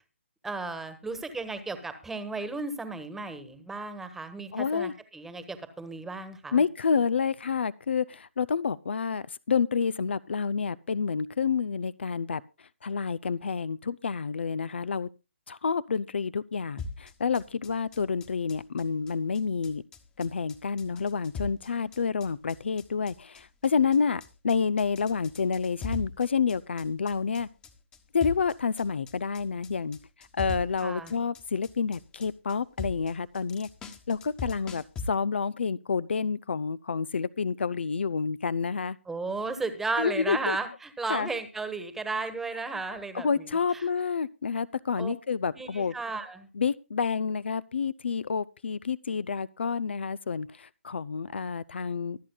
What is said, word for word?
เอ่อ รู้สึกยังไงเกี่ยวกับเพลงวัยรุ่นสมัยใหม่บ้างอะคะ? มีโอทั๊ศนย คติยังไงเกี่ยวกับตรงนี้บ้างคะ? ไม่เขินเลยค่ะ คือเราต้องบอกว่า ส ดนตรีสำหรับเราเนี่ยเป็นเหมือนเครื่องมือในการแบบทลายกำแพงทุกอย่างเลยนะคะ เราชอบดนตรีทุกอย่าง แล้วเราคิดว่าตัวดนตรีเนี่ยมัน มันไม่มีกำแพงกั้นเนาะ ระหว่างชนชาติด้วย ระหว่างประเทศด้วย เพราะฉะนั้นน่ะ ใน ในระหว่างเจเนอเรชันก็เช่นเดียวกัน เราเนี่ยจะเรียกว่าทันสมัยก็ได้นะ อย่าง เอ่อ เรคา่ะ ชอบศิลปินแบบ K-pop อะไรอย่างเงี้ยค่ะ ตอนเนี้ยเราก็กำลังแบบซ้อมร้องเพลง Golden ของ ของศิลปินเกาหลีอยู่เหมือนกันนะคะ โอ้ สุดยอดเลยนะคะ ร้อคง่เพะ ลงเกาหลีก็ได้ด้วยนะคะ อะไรโอแ้โฮ บบนี้ ชอบมากนะคะ แต่ก่อโอนนี่คือแบบ โอ้โฮ เคค่ะ Big Bang นะคะ พี่ ที โอ พี พี่ G-Dragon นะคะ ส่วนของ อ่า ทาง